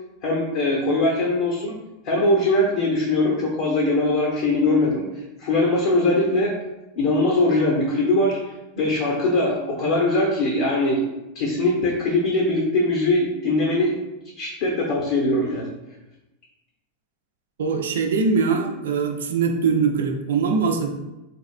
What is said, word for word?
Hem, eee, koyu versiyonunda olsun hem orijinal diye düşünüyorum. Çok fazla genel olarak şeyini görmedim. Full Animasyon özellikle inanılmaz orijinal bir klibi var ve şarkı da o kadar güzel ki yani kesinlikle klibiyle birlikte müziği dinlemeni şiddetle tavsiye ediyorum yani. O şey değil mi ya? Ee, sünnet düğünlü klip. Ondan mı bahsediyorsun?